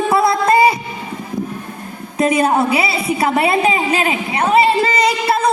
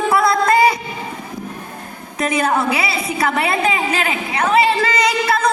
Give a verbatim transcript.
kalau teh telila oge si kabayan teh nerek ewe naik kalau